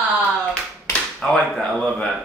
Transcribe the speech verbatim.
Um, I like that. I love that.